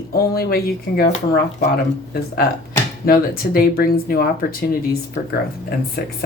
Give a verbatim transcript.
The only way you can go from rock bottom is up. Know that today brings new opportunities for growth and success.